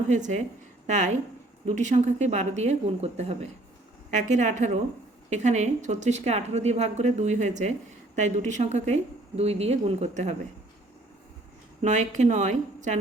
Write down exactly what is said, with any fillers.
হয়েছে, তাই দুটি সংখ্যাকে বারো দিয়ে গুণ করতে হবে। একের আঠারো, এখানে ছত্রিশকে আঠারো দিয়ে ভাগ করে দুই হয়েছে, তাই দুটি সংখ্যাকে দুই দিয়ে গুণ করতে হবে। নয় একে নয়, চার